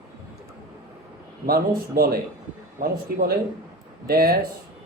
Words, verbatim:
মানুষ বলে, মানুষ কি বলে, ড্যাশ